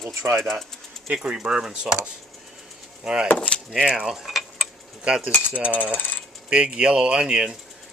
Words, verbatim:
We'll try that hickory bourbon sauce. Alright, now I've got this uh, big yellow onion